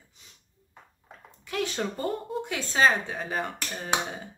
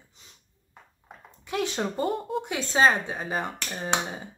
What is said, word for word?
كيشربوا وكيساعد على